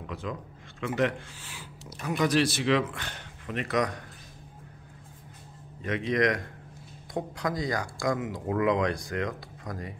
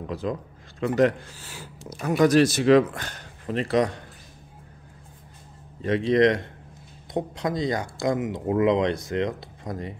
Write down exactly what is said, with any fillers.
거죠. 그런데 한 가지 지금 보니까 여기에 토판이 약간 올라와 있어요. 토판이